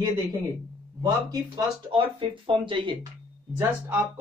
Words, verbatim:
ये देखेंगे वर्ब की फर्स्ट और फिफ्थ फॉर्म चाहिए, जस्ट आपको